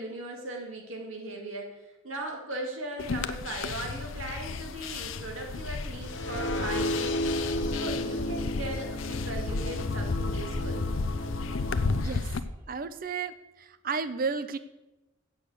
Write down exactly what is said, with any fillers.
universal weekend behavior. Now question number five. Are you planning to be productive at least for five days? So you can tell people something useful. Yes, I would say I will. Cl-